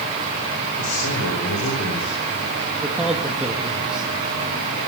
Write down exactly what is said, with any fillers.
They're called the Philippines.